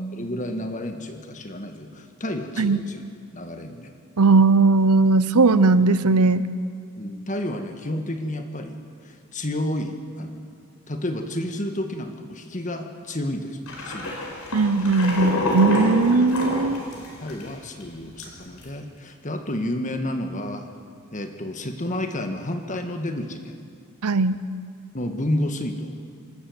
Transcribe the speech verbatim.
どれぐらい流れに強いか知らないけど、タイははい。強いんですよ、流れにね。ああ、そうなんですね。うん、タイはね、基本的にやっぱり強い、あの例えば釣りする時なんかも引きが強いんですよ、すごい。うんうんうん。うーん。タイはそういう魚で、であと有名なのが、えーと、瀬戸内海の反対の出口ねはい。の豊後水道。